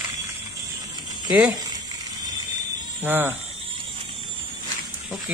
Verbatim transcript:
Oke. Nah. Oke.